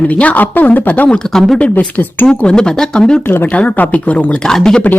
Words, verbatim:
பண்ணுவீங்க. அப்ப வந்து பார்த்தா உங்களுக்கு கம்ப்யூட்டர் பேஸ்ட் டூக்கு வந்து பார்த்தா கம்ப்யூட்டர் ரிலவெண்டான டாபிக் வரும். உங்களுக்கு அதிகப்படியான